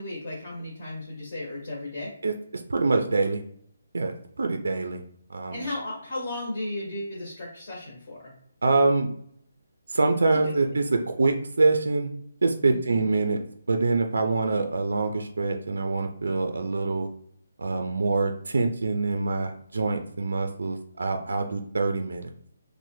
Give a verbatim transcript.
week? Like, how many times would you say, or it's every day? It's it's pretty much daily. Yeah, it's pretty daily. And Um, how how long do you do the stretch session for? um, Sometimes it- it's a quick session, just fifteen minutes. But then if I want a, a longer stretch and I want to feel a little uh, more tension in my joints and muscles, I'll, I'll do thirty minutes.